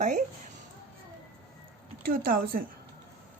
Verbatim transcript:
by two thousand.